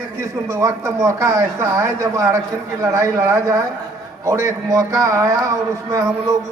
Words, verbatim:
किस वक्त मौका ऐसा है जब आरक्षण की लड़ाई लड़ा जाए और एक मौका आया और उसमें हम लोग